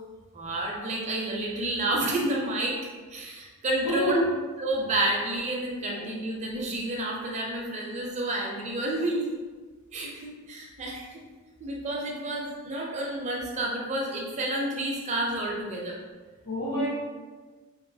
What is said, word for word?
hard. Like I a little laughed in the mic, controlled so badly, and then continued. Then the season after that, my friends were so angry on me because it was not on one scarf. It was it fell on three scarves altogether. Oh my